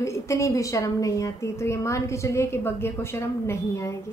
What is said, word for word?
इतनी भी शर्म नहीं आती, तो ये मान के चलिए कि बग्गे को शर्म नहीं आएगी।